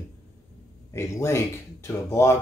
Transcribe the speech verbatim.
a link to a blog